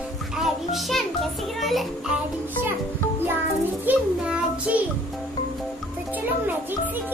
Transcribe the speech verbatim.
Addition कैसे गिरने वाले? एडिशन यानी कि मैजिक। तो चलो मैजिक से